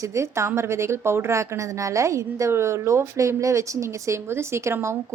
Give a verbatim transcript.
இது தாமரை விதைகள் பவுடர் ஆக்குனதுனால இந்த லோ ஃப்ளேமில் வச்சு நீங்கள் செய்யும்போது சீக்கிரமாகவும்